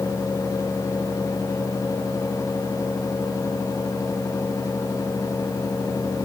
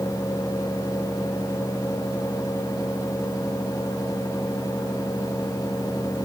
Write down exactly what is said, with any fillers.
(no speech)